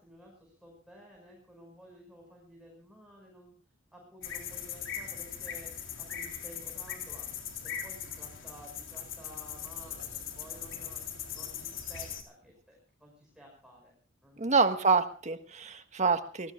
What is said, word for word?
il mio ragazzo sto bene, ecco, non voglio diciamo fargli del male, non, appunto non voglio lasciare perché appunto ci tengo tanto, ma se poi si tratta, si tratta male, poi non, non ti rispetta, che, stai- che cosa ci stai a fare? Non, No, non... infatti, infatti.